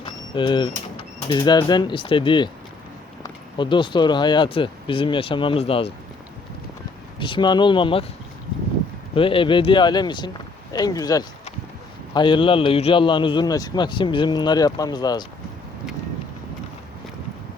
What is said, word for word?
e, bizlerden istediği o dosdoğru hayatı bizim yaşamamız lazım. Pişman olmamak ve ebedi alem için en güzel hayırlarla Yüce Allah'ın huzuruna çıkmak için bizim bunları yapmamız lazım.